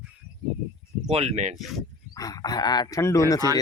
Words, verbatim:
Cold મેન્ટ. હા ઠંડુ નથી.